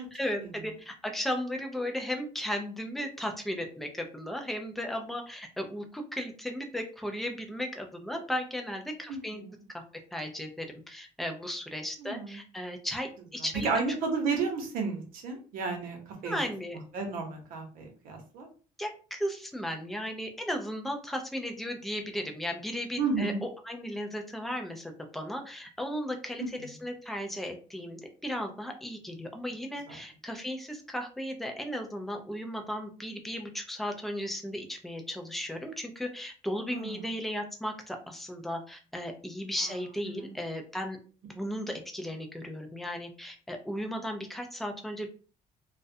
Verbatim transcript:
Evet, hani, akşamları, böyle, hem kendimi tatmin etmek adına hem de ama, eee, uyku kalitemi de koruyabilmek adına ben genelde Hı kafeinsiz hı. kahve tercih ederim, eee, bu süreçte. Hımm. Eee, çay Güzel. Peki, içmeyi de aynı çok tadı veriyor mu senin için? Yani, kafeinsiz Yani kahve normal kahveye kıyasla? Ya, kısmen, yani, en azından tatmin ediyor diyebilirim. Yani, bire bir, Hı eee, hı. o aynı lezzeti vermese de bana, onun da Hı hı. kalitelisini tercih ettiğimde biraz daha iyi geliyor. Ama yine Güzel. kafeinsiz kahveyi de en azından uyumadan bir bir buçuk saat öncesinde içmeye çalışıyorum. Çünkü dolu bir Hımm. mideyle yatmak da aslında, eee, iyi bir şey A! değil. Evet. Eee, ben bunun da etkilerini görüyorum. Yani, eee, uyumadan birkaç saat önce